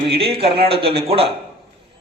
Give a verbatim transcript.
ಇಡೀ ಕರ್ನಾಟಕದಲ್ಲಿ ಕೂಡ